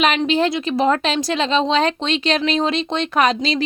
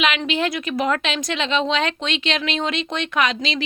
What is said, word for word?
plant भी है जो कि बहुत टाइम से लगा हुआ है, कोई केयर नहीं हो रही, कोई खाद नहीं दी